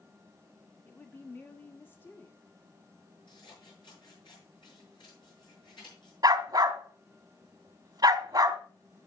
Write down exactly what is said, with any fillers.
It would be merely mysterious.